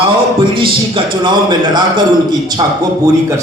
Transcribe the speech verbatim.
आओ पीडीसी का चुनाव में लड़ाकर उनकी इच्छा को पूरी कर